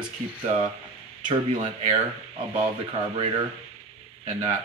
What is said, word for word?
Just keep the turbulent air above the carburetor and not